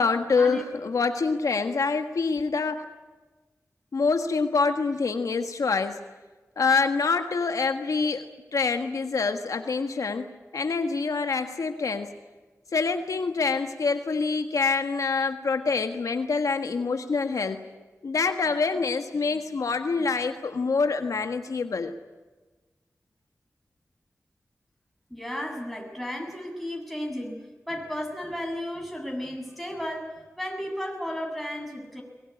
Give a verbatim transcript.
not uh, watching trends, I feel the most important thing is choice. Uh, not uh, every trend deserves attention, energy, or acceptance. Selecting trends carefully can uh, protect mental and emotional health. That awareness makes modern life more manageable. Yes, like trends will keep changing, but personal values should remain stable when people follow trends with clarity.